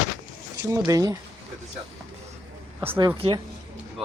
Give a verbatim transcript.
Чому дині? п'ятдесят. А сливки?